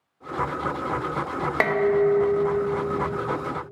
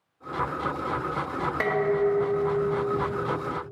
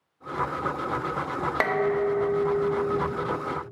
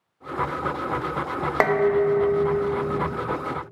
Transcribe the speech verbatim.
(no speech)